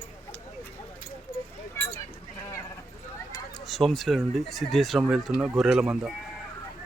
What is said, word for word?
సోమశిల నుండి సిద్ధేశ్వరం వెళ్తున్న గొర్రెల మంద.